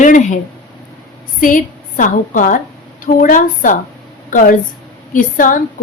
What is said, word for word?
ऋण है। सेठ साहूकार थोड़ा सा कर्ज किसान को